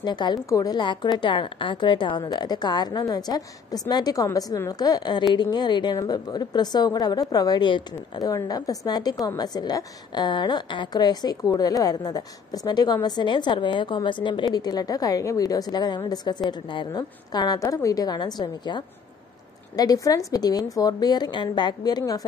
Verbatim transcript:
ിനേക്കാളും കൂടുതൽ ആക്യുറേറ്റ് ആണ് ആക്യുറേറ്റ് ആവുന്നത്. അതിൻ്റെ കാരണം എന്ന് വെച്ചാൽ പ്രിസ്മാറ്റിക് കോമ്പസിൽ നമുക്ക് റീഡിങ് റീഡ് ചെയ്യുമ്പോൾ ഒരു പ്രിസവും കൂടെ അവിടെ പ്രൊവൈഡ് ചെയ്തിട്ടുണ്ട്. അതുകൊണ്ട് പ്രിസ്മാറ്റിക് കോമ്പസിൽ ആണ് ആക്യുറേസി കൂടുതൽ വരുന്നത്. പ്രിസ്മാറ്റിക് കോമ്പസിനെയും സർവൈവൽ കോമ്പസിനെയും പറ്റി ഡീറ്റെയിൽ ആയിട്ട് കഴിഞ്ഞ വീഡിയോസിലൊക്കെ ഞങ്ങൾ ഡിസ്കസ് ചെയ്തിട്ടുണ്ടായിരുന്നു. കാണാത്തവർ വീഡിയോ കാണാൻ ശ്രമിക്കുക. The difference between forbearing and back bearing of